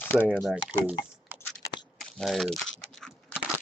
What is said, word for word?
saying that because I